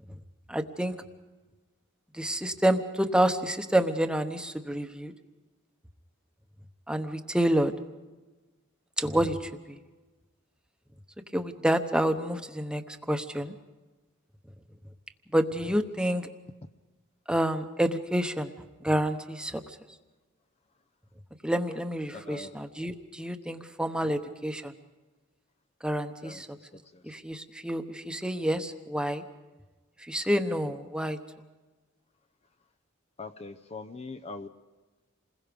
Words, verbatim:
I think the system, total the system in general, needs to be reviewed and retailored to what it should be. So, okay, with that, I would move to the next question. But do you think um, education guarantees success? Okay, let me let me rephrase now. Do you do you think formal education guarantees success? If you if you if you say yes, why? If you say no, why too? Okay, for me, I would.